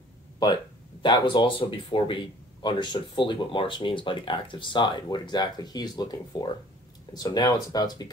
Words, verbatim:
But that was also before we understood fully what Marx means by the active side, what exactly he's looking for. And so now it's about to become